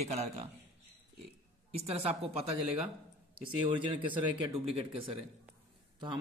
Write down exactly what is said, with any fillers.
Colour का, इस तरह से आपको पता चलेगा जैसे ये ओरिजिनल केसर है क्या डुप्लीकेट केसर है। तो हम